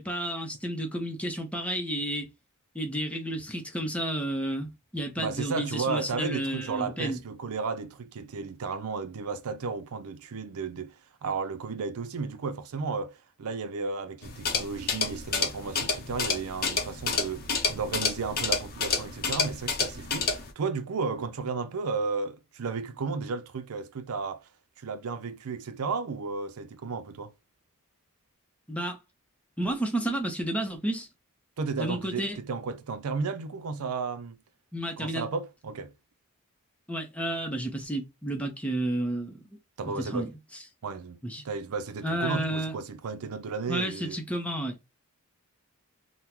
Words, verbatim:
pas un système de communication pareil et, et des règles strictes comme ça, euh, il n'y avait pas Bah c'est ça, tu d'organisation vois, t'avais nationale des trucs euh, genre la peste, européenne. le choléra, des trucs qui étaient littéralement euh, dévastateurs au point de tuer de, de- Alors le Covid l'a été aussi, mais du coup, ouais, forcément, euh, là, il y avait, euh, avec les technologies, les systèmes d'information, et cetera, il y avait un- une façon de, d'organiser un peu la population, et cetera. Mais c'est vrai que c'est assez fou. Toi, du coup, euh, quand tu regardes un peu, euh, tu l'as vécu comment déjà le truc? Est-ce que t'as, tu l'as bien vécu, et cetera. Ou euh, ça a été comment un peu toi? Bah, moi, franchement, ça va parce que de base, en plus, Toi, t'étais, de attends, mon t'étais, côté, t'étais en quoi? T'étais en terminale du coup quand ça, ma quand ça a terminale, pop? Ok. ouais, euh, bah, j'ai passé le bac euh, T'as pas au passé le bac? télétravail. Ouais, Oui. t'as- bah, c'était truc commun, du coup, c'est Euh, quoi? C'est prenais tes notes de l'année ouais, c'est et... truc commun, ouais.